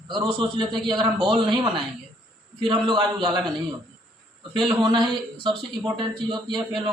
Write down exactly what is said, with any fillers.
अगर वो सोच लेते कि अगर हम बॉल नहीं बनाएंगे फिर हम लोग आज उजाला में नहीं होते। तो फेल होना ही सबसे इम्पोर्टेंट चीज़ होती है। फेल